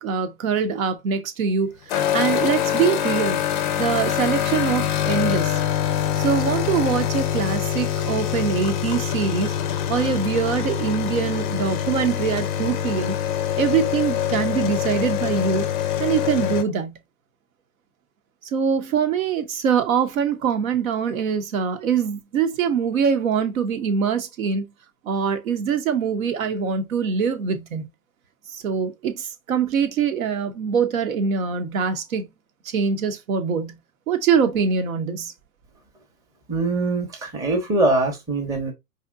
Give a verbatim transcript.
uh, curled up next to you. And let's be real, the selection of endless. So, want to watch a classic of an eighties series or a weird Indian documentary at two p m? Everything can be decided by you, and you can do that. So for me, it's uh, often comment down is uh, is this a movie I want to be immersed in, or is this a movie I want to live within? So it's completely uh, both are in uh, drastic changes for both. What's your opinion on this? Mm, if you ask me, then